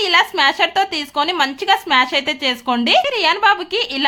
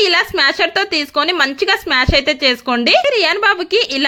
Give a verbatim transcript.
ఇలా స్మాషర్ తో తీసుకొని మంచిగా స్మాష్ అయితే చేసుకోండి. రియాన్ బాబుకి ఇలా